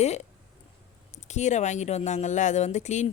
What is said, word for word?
கீரை வாங்கிட்டு வந்தாங்கல்ல, அதை வந்து க்ளீன்